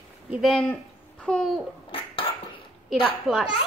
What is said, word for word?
You then pull it up like